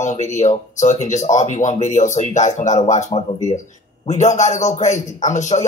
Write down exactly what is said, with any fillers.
own video so it can just all be one video so you guys don't got to watch multiple videos. We don't got to go crazy. I'm going to show you